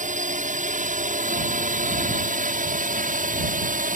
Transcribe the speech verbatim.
(no speech)